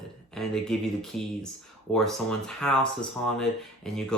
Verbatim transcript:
and they give you the keys, or someone's house is haunted and you go